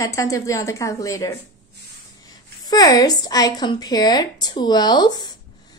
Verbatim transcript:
attentively on the calculator. First, I compared twelve